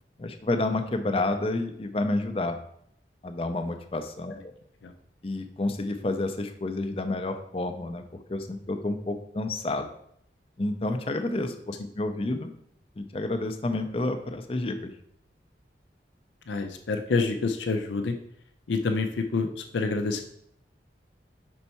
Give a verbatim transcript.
Acho que vai dar uma quebrada e e vai me ajudar a dar uma motivação Legal, legal. e conseguir fazer essas coisas da melhor forma, né, porque eu sinto que eu estou um pouco cansado. Então te agradeço por ter me ouvido e te agradeço também pela por essas dicas. Ah, espero que as dicas te ajudem e também fico super agradecido.